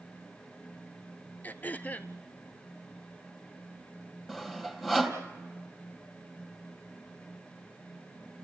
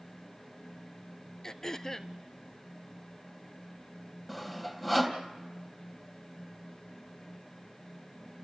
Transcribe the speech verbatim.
(no speech)